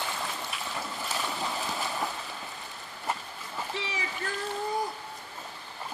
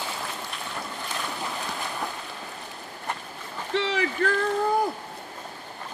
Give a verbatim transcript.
Good girl.